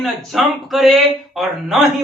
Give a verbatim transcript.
न जंप करे और न ही